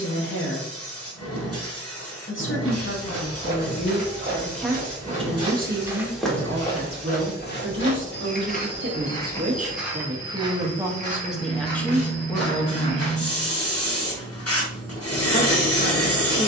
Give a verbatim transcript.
in the hair. With certain compounds like goo, like a cat which in due season, as all cats will, produced a litter of kittens, which, when the cruel and thoughtless was the action, were all drowned. Quite surprised,